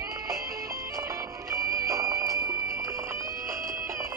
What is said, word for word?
(no speech)